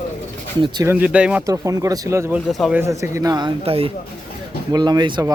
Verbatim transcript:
চিরঞ্জিত দা মাত্র ফোন করেছিল, বলছে সব এসেছে কিনা, তাই বললাম এই সব